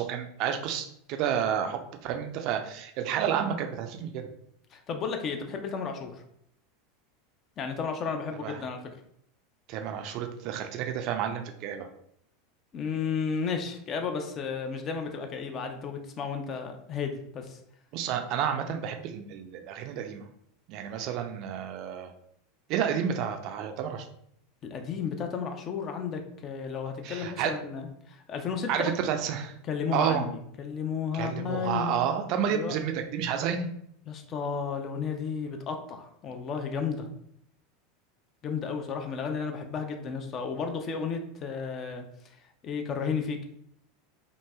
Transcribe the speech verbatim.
هو كان عايش قصه كده حب، فاهم انت؟ فالحاله العامه كانت بتاعت الفيلم كده. طب بقول لك ايه، انت بتحب تامر عاشور؟ يعني تامر عاشور انا بحبه جدا تمام. على فكره. تامر عاشور انت دخلتنا كده فيها معلم في الكآبه. امم ماشي كآبة، بس آه، مش دايما بتبقى كئيبة، عادي انت ممكن تسمعه وانت هادي بس. بص انا أنا عامه بحب ال- ال- الاغاني القديمه، يعني مثلا آه، ايه القديم بتاع بتاع تامر عاشور؟ القديم بتاع تامر عاشور عندك آه، لو هتتكلم مثلا عارف آه، عارف انت ألفين وستة. بتاعت الس- كلموها عني، اه كلموها كلموها. عني. اه طب ما دي ايوه بذمتك دي مش حزيني؟ يا اسطى، الاغنيه دي بتقطع والله، جامده جامده قوي صراحه، من الاغاني اللي انا بحبها جدا يا اسطى. وبرضه في اغنيه آه، ايه كرهيني فيك.